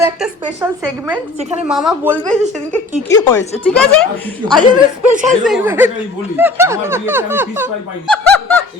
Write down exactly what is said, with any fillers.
একটা special segment যেখানে মামা বলবে যে সেদিনকে কি কি হয়েছে, ঠিক আছে? আজ স্পেশাল সেগমেন্ট।